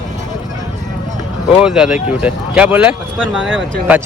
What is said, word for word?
बहुत ज्यादा क्यूट है। क्या बोला है? पचपन मांग रहे बच्चे।